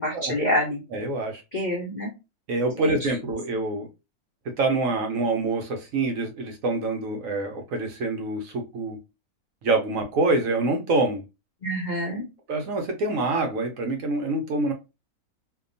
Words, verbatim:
Partilhar ali, É, eu acho. porque, né, É, ou por é exemplo, difícil. eu você tá numa num almoço, assim, eles eles estão dando, eh, oferecendo suco de alguma coisa, eu não tomo. Aham. Peço: "Não, você tem uma água aí pra mim que eu não eu não tomo não".